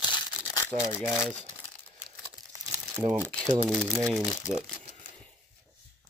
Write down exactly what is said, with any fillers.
Sorry guys, I know I'm killing these names, but